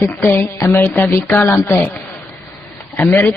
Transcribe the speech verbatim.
Tete, Amerita Vikalante, Amerita